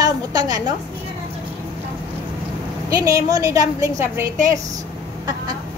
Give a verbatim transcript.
Mutang ano? Kini mo ni dumpling sa British.